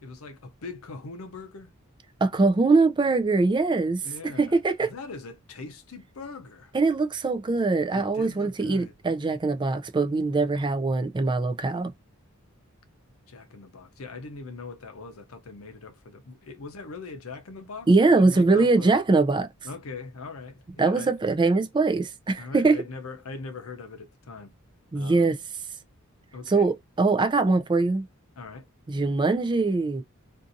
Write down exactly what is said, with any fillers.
It was like a big Kahuna burger. A Kahuna burger, yes. Yeah, that is a tasty burger. And it looks so good. I It always did wanted look to eat good. it at Jack in the Box, but we never had one in my locale. Jack in the Box. Yeah, I didn't even know what that was. I thought they made it up for the. It, was that really a Jack in the Box, or did Yeah, it they was make it really up a of? Jack in the Box. Okay, all right. That Yeah, was I. a f- famous place. All right. I'd never. I'd never heard of it at the time. Um. Yes. Okay. So, oh, I got one for you. All right. Jumanji.